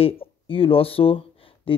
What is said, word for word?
You'll also, the